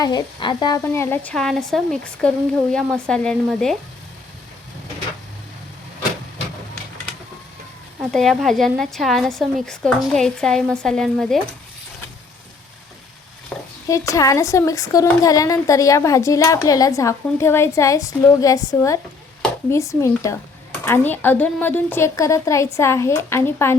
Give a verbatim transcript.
आहेत। आता आपण याला छान असं मिक्स करून घेऊया मसाल्यांमध्ये। आता या भाज्यांना छान असं मिक्स करून घ्यायचं आहे मसाल्यांमध्ये। हे छान असं मिक्स करून झाल्यानंतर या भाजीला आपल्याला झाकून ठेवायचं आहे स्लो गॅसवर वीस मिनिटं आणि अधूनमधून चेक करत राहायचं आहे आणि पाणी